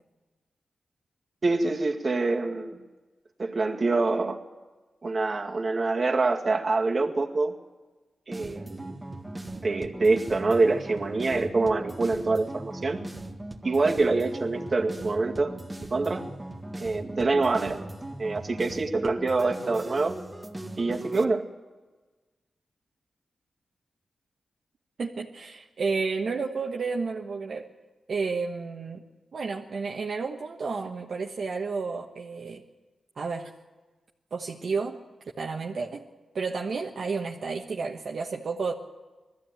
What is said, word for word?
Sí, sí, sí, se, se planteó una, una nueva guerra, o sea, habló un poco eh, de, de esto, ¿no? De la hegemonía y de cómo manipulan toda la información, igual que lo había hecho Néstor en su momento, en contra, eh, de la misma manera. Eh, así que sí, se planteó esto nuevo, y así que bueno, Eh, no lo puedo creer, no lo puedo creer. Eh, bueno, en, en algún punto me parece algo, eh, a ver, positivo, claramente, pero también hay una estadística que salió hace poco